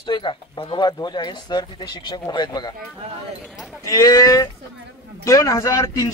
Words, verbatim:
दिसतोय का भगवा ध्वज आहे सर, तिथे शिक्षक उभे आहेत बघा. ते दोन हजार तीनशे